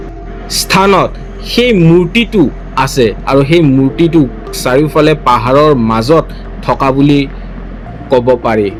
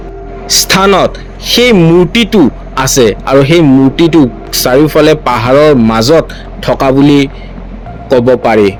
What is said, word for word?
স্থানত সেই মূৰ্তিটো আছে আৰু সেই মূৰ্তিটো চাৰিওফালে পাহাৰৰ মাজত থকা বুলি ক'ব পাৰি।